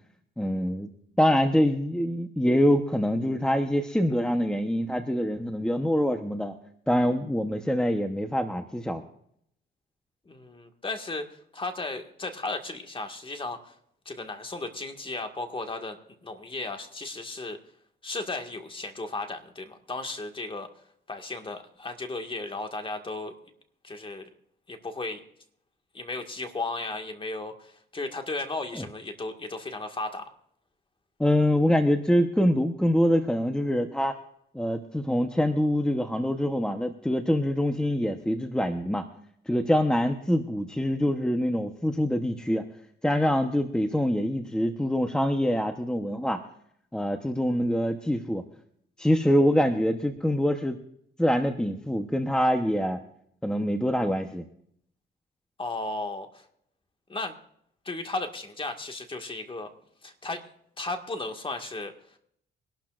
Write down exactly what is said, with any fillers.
嗯，当然这也也有可能就是他一些性格上的原因，他这个人可能比较懦弱什么的，当然我们现在也没办法知晓。嗯，但是他在在他的治理下，实际上这个南宋的经济啊，包括它的农业啊，其实是是在有显著发展的，对吗？当时这个百姓的安居乐业，然后大家都就是也不会，也没有饥荒呀，也没有，就是他对外贸易什么的也都也都非常的发达。嗯，我感觉这更多更多的可能就是他，呃，自从迁都这个杭州之后嘛，那这个政治中心也随之转移嘛。这个江南自古其实就是那种富庶的地区，加上就北宋也一直注重商业呀、注重文化，呃，注重那个技术。其实我感觉这更多是自然的禀赋，跟他也可能没多大关系。哦，那对于他的评价，其实就是一个，他他不能算是。